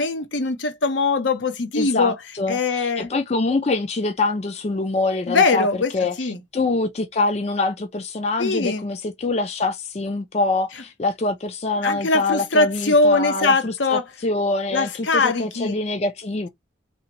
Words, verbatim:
in un certo modo positivo, Esatto. E ehm poi comunque incide tanto sull'umore in realtà, Vero, questo perché sì. tu ti cali in un altro personaggio ed è Sì. come se tu lasciassi un po' la tua Anche la personalità, la tua frustrazione, vita, la esatto, la frustrazione, tutto ciò che c'è scarichi. di negativo.